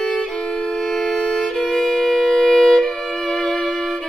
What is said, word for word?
(no speech)